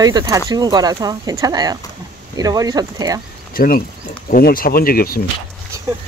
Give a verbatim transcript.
저희도 다 죽은 거라서 괜찮아요. 잃어버리셔도 돼요. 저는 공을 사본 적이 없습니다.